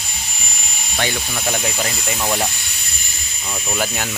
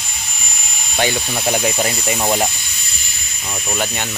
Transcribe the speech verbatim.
pilot na nakalagay para hindi tayo mawala. Oh, tulad niyan.